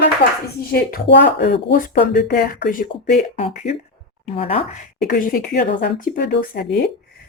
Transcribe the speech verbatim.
Ici, j'ai trois euh, grosses pommes de terre que j'ai coupées en cubes. Voilà. Et que j'ai fait cuire dans un petit peu d'eau salée.